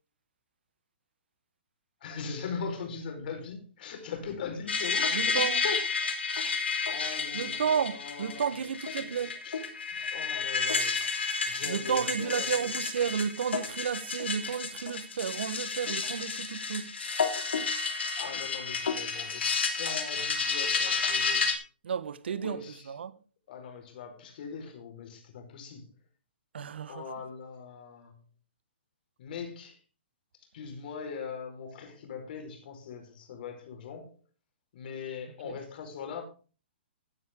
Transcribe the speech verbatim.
J'ai jamais entendu ça de ma vie. La pétadine, c'est le temps. Le temps. Le temps guérit toutes les plaies. Le temps réduit la terre en poussière. Le temps détruit l'acier. Le temps détruit le fer. Range le fer. Le temps détruit toute chose. Ah non, non, mais je vais Non, bon, je t'ai aidé en plus là. Hein. Ah non, mais tu m'as plus qu'aidé, frérot. Mais c'était pas possible. Voilà. Mec, excuse-moi, il y a mon frère qui m'appelle. Je pense que ça, ça doit être urgent. Mais on restera sur là.